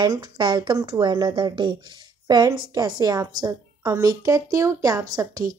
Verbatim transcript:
And welcome to another day. Friends, कैसे आप सब? उम्मीद करती हूँ कि आप सब ठीक